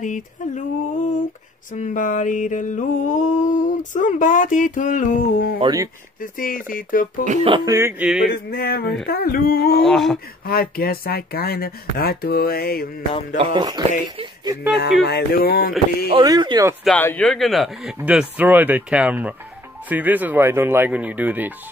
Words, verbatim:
Somebody to look, somebody to look, somebody to look. Are you? It's easy to pull, but it's never to look. I guess I kinda like the way you numb the way, and now my lonely. Oh, you can't stop! You're gonna destroy the camera. See, this is why I don't like when you do this.